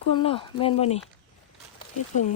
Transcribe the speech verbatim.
ความเนาะแม่นบ่นี่เฮ็ดเพิ่ง